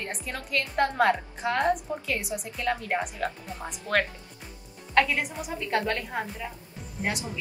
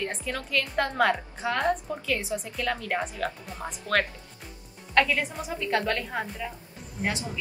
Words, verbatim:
Las que no queden tan marcadas porque eso hace que la mirada se vea como más fuerte. Aquí le estamos aplicando a Alejandra una sombrilla.